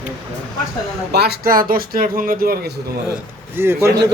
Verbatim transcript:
পাঁচটা দশটা ঠোঙ্গা দেওয়ার কিছু তোমার